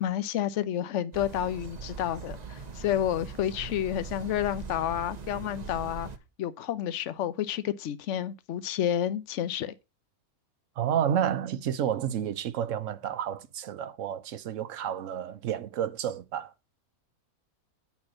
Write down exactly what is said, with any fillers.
马来西亚这里有很多岛屿，你知道的，所以我会去很像热浪岛啊、刁曼岛啊，有空的时候会去个几天浮潜、潜水。哦，那其其实我自己也去过刁曼岛好几次了，我其实有考了两个证吧。